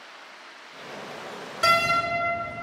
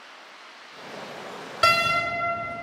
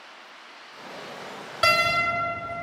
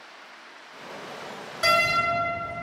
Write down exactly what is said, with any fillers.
(no speech)